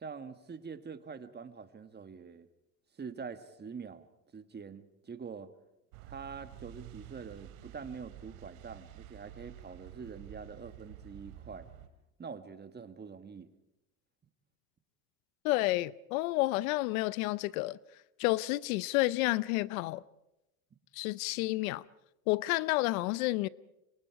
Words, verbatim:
像世界最快的短跑选手也是在十秒之间，结果他九十几岁了，不但没有拄拐杖，而且还可以跑的是人家的二分之一快，那我觉得这很不容易。对哦，我好像没有听到这个，九十几岁竟然可以跑十七秒，我看到的好像是女